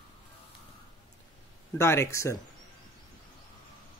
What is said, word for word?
direction.